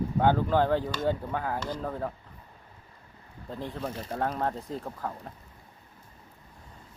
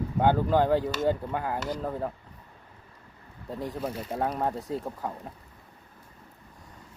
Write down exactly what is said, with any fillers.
ปลาลูกน้อยไว้อยู่เรือนก็มาหาเงินเนาะพี่น้องตอนนี้ชาวบ้านก็กำลังมาแต่ซื้อกับเขานะ